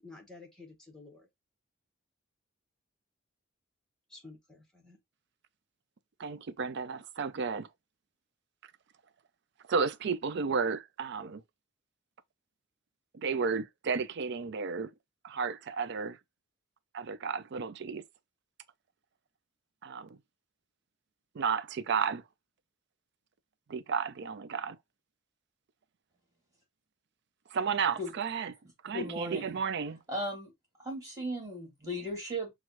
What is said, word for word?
not dedicated to the Lord. Just wanted to clarify that. Thank you, Brenda. That's so good. So it was people who were, um, they were dedicating their heart to other, other gods, little g's, um, not to God, the God, the only God. Someone else. Go ahead. Go ahead, Candy. Good morning. Um, I'm seeing leadership